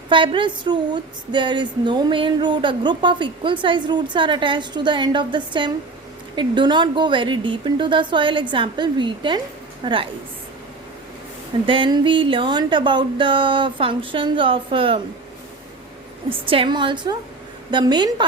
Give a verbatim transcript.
Fibrous roots, there is no main root. A group of equal size roots are attached to the end of the stem. It do not go very deep into the soil. Example, wheat and rice. And then we learnt about the functions of uh, stem also. The main part